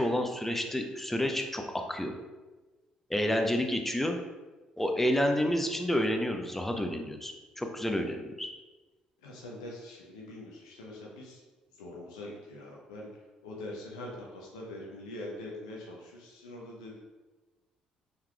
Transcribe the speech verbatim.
olan süreçte süreç çok akıyor. Eğlenceli geçiyor. O eğlendiğimiz için de öğreniyoruz, rahat öğreniyoruz. Çok güzel öğreniyoruz. Ya sen ders işini bilmiyorsun. İşte mesela biz zorumuza gitti ya. Ben o dersin her dakikasında verimliliği elde etmeye çalışıyoruz. Sizin orada dedi